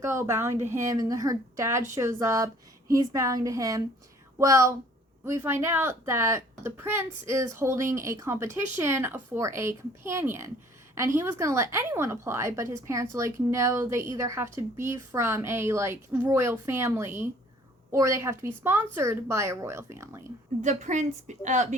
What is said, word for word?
go bowing to him, and then her dad shows up, he's bowing to him. Well, we find out that the prince is holding a competition for a companion, and he was going to let anyone apply, but his parents are like, no, they either have to be from a, like, royal family, or they have to be sponsored by a royal family. The prince uh,